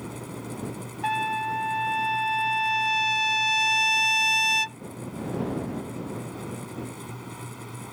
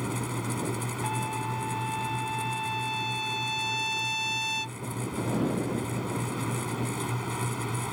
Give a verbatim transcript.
(no speech)